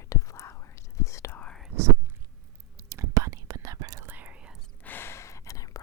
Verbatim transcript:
to flowers to the stars. Funny but never hilarious. And I'm